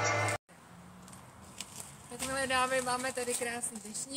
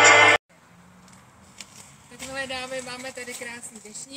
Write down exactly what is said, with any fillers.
Jakmile dámy, máme tady krásný deštník.